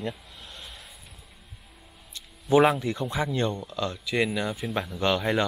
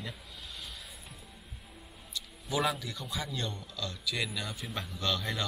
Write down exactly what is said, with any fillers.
nhé. Vô lăng thì không khác nhiều ở trên phiên bản G hay L.